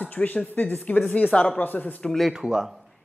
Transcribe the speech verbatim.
Situations थी जिसकी वजह से ये सारा प्रोसेस स्टिमुलेट हुआ।